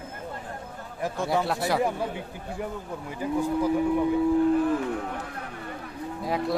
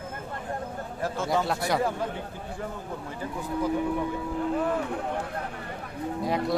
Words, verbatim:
এত দাম চাইলে আমরা বিক্রি কিভাবে করব এটা কত কত হবে এক